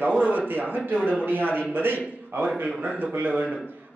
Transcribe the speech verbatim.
கௌரவத்தை அகற்றிவிட முடியாது என்பதை அவர்கள் உணர்ந்து கொள்ள வேண்டும்.